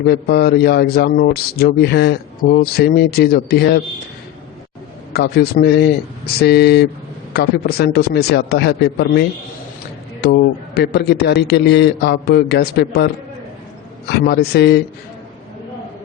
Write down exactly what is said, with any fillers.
Paper या exam notes जो भी हैं वो सेम ही चीज़ होती है। काफ़ी उसमें से काफ़ी परसेंट उसमें से आता है पेपर में। तो पेपर की तैयारी के लिए आप गैस पेपर हमारे से